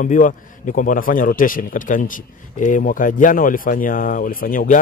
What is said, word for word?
Ambiwa ni kwamba wanafanya rotation katika nchi. E, mwaka jana walifanya walifanyia Uganda.